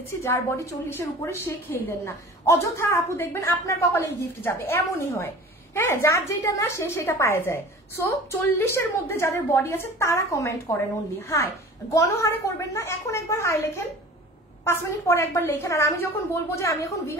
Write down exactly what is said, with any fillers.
যার বডি চল্লিশের উপরে সে খেলবেন না, অযথা আপু দেখবেন আপনার কপালে এই গিফট যাবে, এমনই হয়। হ্যাঁ, যার যেটা না সে সেটা পাওয়া যায়। সো চল্লিশের মধ্যে যাদের বডি আছে তারা কমেন্ট করেন অনলি হাই, গণহারে করবেন না। এখন একবার হাই লেখেন, পাঁচ মিনিট পরে একবার লেখেন, আর আমি যখন বলবো যে আমি এখন